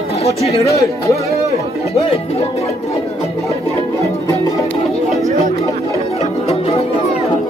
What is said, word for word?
Có chuyện nữa đây. Ê, ê, ê.